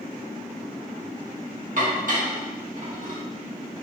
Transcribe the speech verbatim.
(no speech)